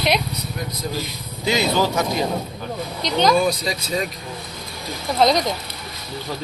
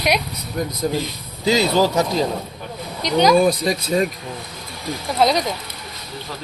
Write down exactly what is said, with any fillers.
তিরিশ ও থার্টি কিতনা ও শেখ শেখ তো ভালো কথা